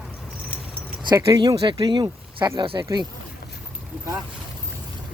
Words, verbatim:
ใส่คลิงยุ่งใส่คลิงยุ่งซัดแล้วใส่คลิง